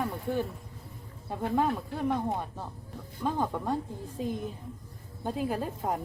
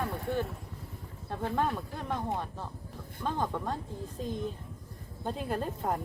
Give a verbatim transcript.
เมื่อคืนแต่เพิ่นมาเมื่อคืนมาหอดเนาะมาหอดประมาณตีสี่มาทิ้งกันเลยฝัน